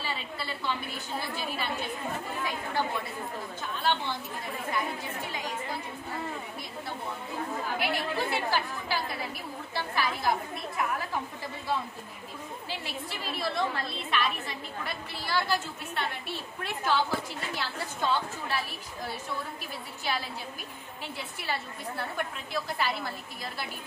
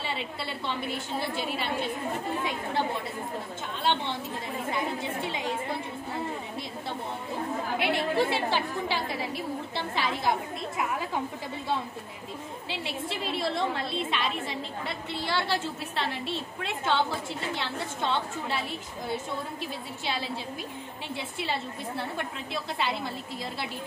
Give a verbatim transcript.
Red colour combination లో zari run చేసుకుంటాం. Two side కూడా బోర్డర్స్ ఇస్తున్నాం. చాలా బాగుంది కదండి శారీ. జస్ట్ ఇలా వేసుకొని చూస్తున్నాం చూడండి ఎంత బాగుంది. నేను ఎక్కువసేపు కట్టుకుంటాం కదండి ముహూర్తం శారీ కాబట్టి చాలా కంఫర్టబుల్ గా ఉంటుందండి. నేను నెక్స్ట్ వీడియోలో మళ్ళీ శారీస్ అన్ని కూడా క్లియర్ గా చూపిస్తానండి. ఇప్పుడే స్టాక్ వచ్చింది, మీ అందరు స్టాక్ చూడాలి, షోరూమ్ కి విజిట్ చేయాలని చెప్పి నేను జస్ట్ ఇలా చూపిస్తున్నాను. బట్ ప్రతి ఒక్క శారీ మళ్ళీ క్లియర్ గా డీటెయిల్